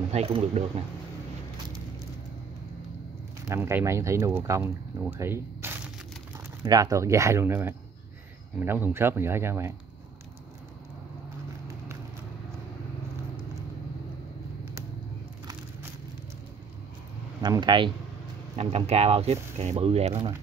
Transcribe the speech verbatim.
thấy cũng được được nè. Năm cây mai thủy nuôi công, nuôi khỉ ra tược dài luôn đó bạn. Mình đóng thùng xốp mình gửi cho các bạn. Năm cây năm trăm k bao ship, cây này bự đẹp lắm rồi.